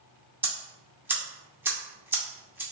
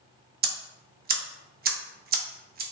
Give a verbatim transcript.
(no speech)